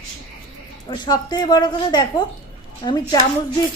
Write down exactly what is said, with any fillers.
সব থেকে বড় কথা দেখো, আমি চামচ দিয়ে